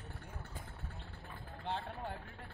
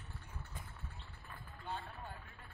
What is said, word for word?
water में hybrid